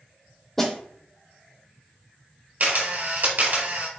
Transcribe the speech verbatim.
(no speech)